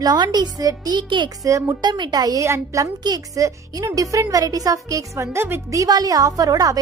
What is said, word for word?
பிளாண்டிஸ், tea cakes, முட்டை மிட்டாய் and PM cakes, இன்னும் டிஃப்ரெண்ட் வெரைட்டிஸ் ஆஃப் கேக்ஸ் வந்து வித் தீபாவளி ஆஃபரோட